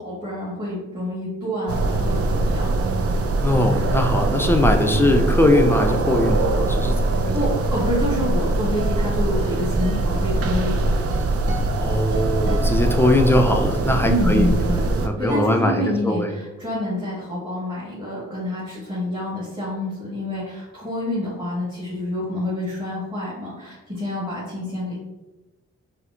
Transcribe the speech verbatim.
哦，不然会容易断啊，或者怎么样。哦，那好，那是买的是客运吗？还是货运的？这是不，呃，不是，就是我坐飞机，它就有一个行李床可以托运。哦，直接托运就好了，那还可以，嗯，啊，不对，用额但外买一个除非你得座位。专门在淘宝买一个跟它尺寸一样的箱子，因为托运的话，那其实就是有可能会被摔坏嘛，提前要把琴弦给